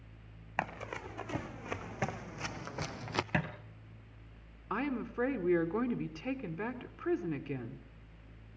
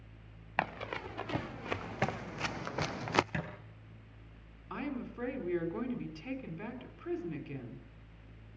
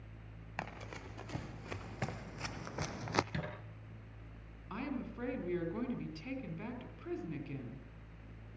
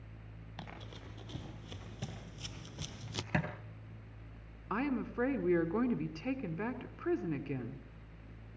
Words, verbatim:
I am afraid we are going to be taken back to prison again.